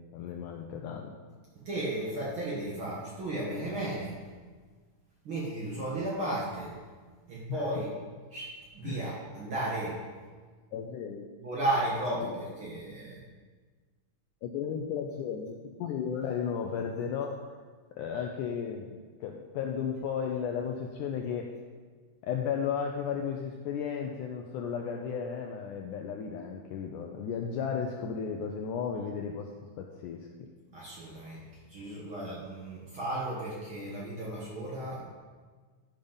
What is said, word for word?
non mi manca tanto. Te, te che devi fare? Studia bene bene, metti i soldi da parte e poi via, andare volare proprio perché è dell'inflazione, poi magari uno perde, no? Eh, anche che perde un po' il- la concezione che è bello anche fare queste esperienze, non solo la carriera, eh, ma è bella la vita anche, capito? Viaggiare, scoprire cose nuove, vedere posti pazzeschi. assolutamente. Gesù, guarda, mh, fallo perché la vita è una sola